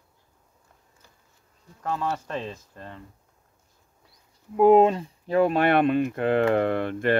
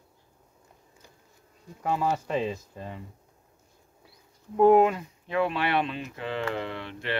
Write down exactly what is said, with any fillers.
Și cam asta este. Bun, eu mai am încă de